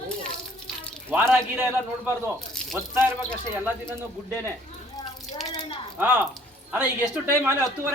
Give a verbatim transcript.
ವಾರ ಗೀರ ಎಲ್ಲ ನೋಡ್ಬಾರ್ದು, ಓದ್ತಾ ಇರ್ಬೇಕಷ್ಟೇ ಎಲ್ಲ ದಿನನೂ ಗುಡ್ಡೇನೆ. ಹಾ ಅಲ್ಲ ಈಗ ಎಷ್ಟು ಟೈಮ್ ಆಗಲಿ? ಹತ್ತುವರೆ